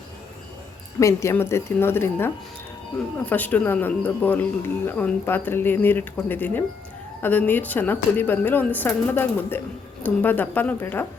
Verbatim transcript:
ಮೆಂತ್ಯ ಮುದ್ದೆ ತಿನ್ನೋದ್ರಿಂದ ಫಸ್ಟು ನಾನೊಂದು ಬೌಲ್ ಒಂದು ಪಾತ್ರೆಯಲ್ಲಿ ನೀರಿಟ್ಕೊಂಡಿದ್ದೀನಿ. ಅದು ನೀರು ಚೆನ್ನಾಗಿ ಕುದಿ ಬಂದಮೇಲೆ ಒಂದು ಸಣ್ಣದಾಗಿ ಮುದ್ದೆ, ತುಂಬ ದಪ್ಪನೂ ಬೇಡ,